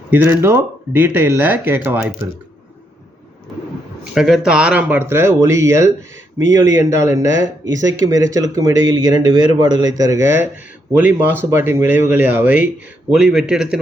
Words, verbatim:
இது ரெண்டும் டீட்டெயிலில் கேட்க வாய்ப்பு இருக்குது. அதுக்கடுத்து ஆறாம் பாடத்தில் ஒலியியல். மீயொலி என்றால் என்ன? இசைக்கும் இரைச்சலுக்கும் இடையில் இரண்டு வேறுபாடுகளை தருக. ஒலி மாசுபாட்டின் விளைவுகள் யாவை? ஒலி வெற்றிடத்தின்